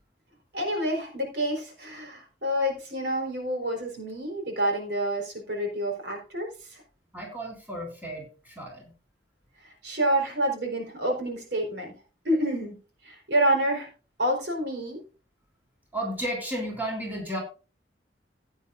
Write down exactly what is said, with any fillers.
Anyway, the case, uh, it's you know you versus me regarding the superiority of actors. I call for a fair trial. Sure, let's begin. Opening statement. Your Honor, also me. Objection, you can't be the judge.